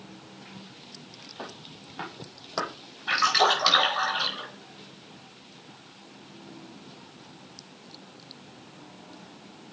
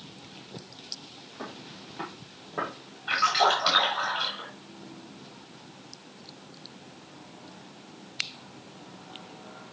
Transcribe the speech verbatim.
(no speech)